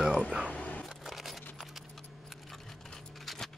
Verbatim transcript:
out.